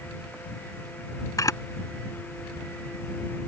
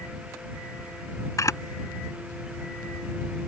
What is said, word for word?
(no speech)